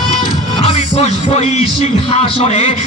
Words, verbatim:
আমি বসবো এই সিংহাসনে।